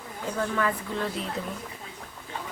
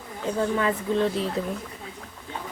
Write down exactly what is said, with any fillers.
এবার মাছগুলো দিয়ে দেবো।